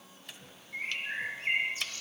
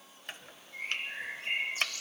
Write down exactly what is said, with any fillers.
(no speech)